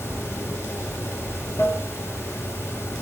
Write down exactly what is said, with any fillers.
(no speech)